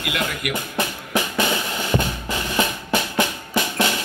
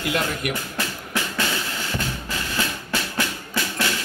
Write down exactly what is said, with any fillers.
y la región.